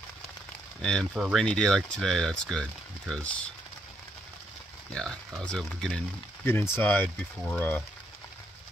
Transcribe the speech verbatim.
And for a rainy day like today, that's good because, yeah, I was able to get in, get inside before uh,